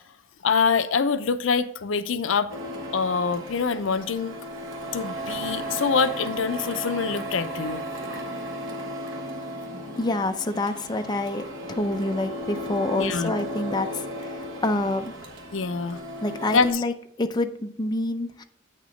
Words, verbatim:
I I would look like waking up, uh, you know, and wanting to be. So, what internal fulfillment looked like to you? Yeah, so that's what I told you like before also. Yeah, I think that's uh yeah. like I think That's like it would mean